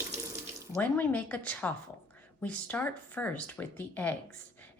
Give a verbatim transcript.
When we make a chaffle, we start first with the eggs,